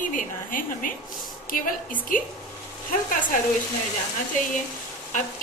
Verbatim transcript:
देना है, हमें केवल इसकी हल्का सा रोशनाई जाना चाहिए। अब